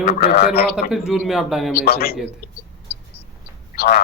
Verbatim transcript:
में फ्रैक्चर हुआ था, फिर जून में आप डायनामाइसिन किए थे। हाँ